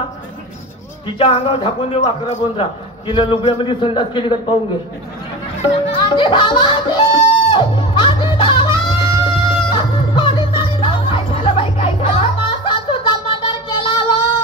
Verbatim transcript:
तिच्या अंगावर झाकून देऊ अकरा बोंद्रा. तिला लुगड्यामध्ये संडास केली का पाहून घे.